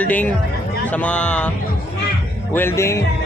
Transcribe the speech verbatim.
welding, sa mga welding